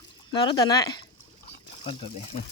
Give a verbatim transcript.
nó rất là nại con thật đấy